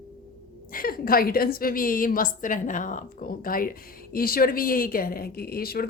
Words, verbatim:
Guidance में भी यही मस्त रहना है आपको। गाइड ईश्वर भी यही कह रहे हैं कि ईश्वर